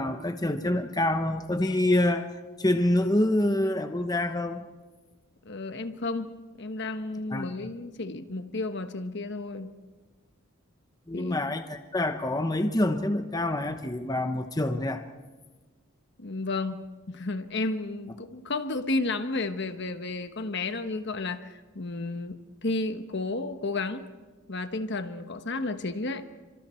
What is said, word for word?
các trường chất lượng cao không? Có thi uh, chuyên ngữ đại quốc gia không? Ờ, em không, em đang à. mới chỉ mục tiêu vào trường kia thôi. Nhưng mà anh thấy là có mấy trường chất lượng cao mà em chỉ vào một trường thôi à? Vâng, em cũng không tự tin lắm về về về về con bé đâu, nhưng gọi là um, thi cố cố gắng và tinh thần cọ sát là chính đấy.